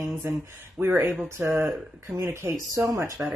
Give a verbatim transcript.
things, and we were able to communicate so much better.